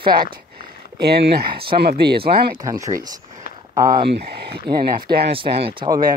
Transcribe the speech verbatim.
In fact, in some of the Islamic countries, um, in Afghanistan, the Taliban